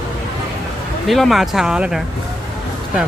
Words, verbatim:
นี่เรามาช้าแล้วนะแต่